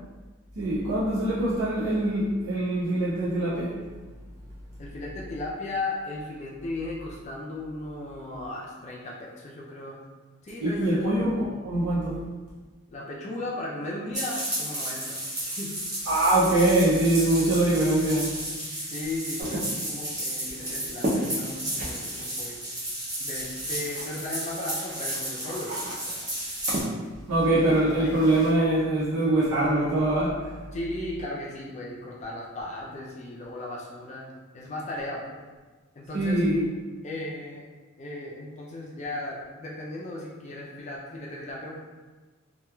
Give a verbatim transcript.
Sí, ¿cuánto suele costar el, el, el filete de tilapia? El filete de tilapia, el filete viene costando unos treinta pesos, yo creo. Sí, ¿Y, y treinta el pesos. pollo cómo cómo cuánto? La pechuga para comer un día, como noventa. Ah, ok, sí, mucho la diferencia. Sí, sí, sí, así como que el filete de tilapia está mucho mejor que un pollo. De este, pero también es más barato para comer solo. Ok, pero el, el problema es, es deshuesarlo todo, ¿verdad? Sí, claro que sí, güey, cortar las partes y luego la basura. Es más tarea. Entonces, Sí, eh, eh, entonces ya, dependiendo de si quieres filete, filete de tilapia